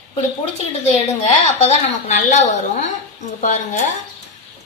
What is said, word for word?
இப்படி பிடிச்சிக்கிட்டது எடுங்க, அப்போ தான் நமக்கு நல்லா வரும். இங்கே பாருங்கள்,